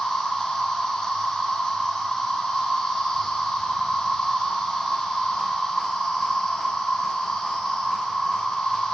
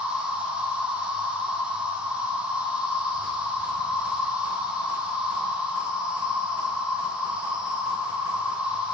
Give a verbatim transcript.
(no speech)